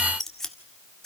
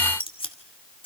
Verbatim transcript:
(no speech)